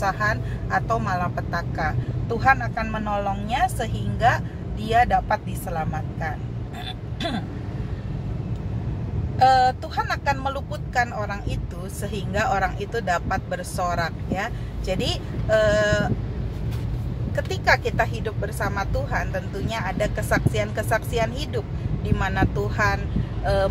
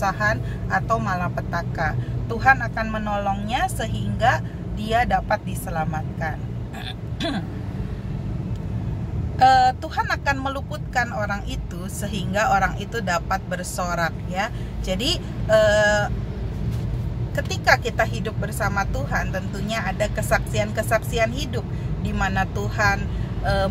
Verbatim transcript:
kesusahan atau malapetaka. Tuhan akan menolongnya sehingga dia dapat diselamatkan. Uh, Tuhan akan meluputkan orang itu sehingga orang itu dapat bersorak, ya. Jadi uh, ketika kita hidup bersama Tuhan, tentunya ada kesaksian-kesaksian hidup di mana Tuhan uh,